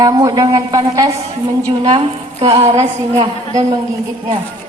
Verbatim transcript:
Kamu dengan pantas menjunam ke arah singa dan menggigitnya.